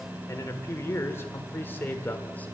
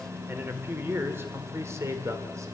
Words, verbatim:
and in a few years, Humphrey saved us.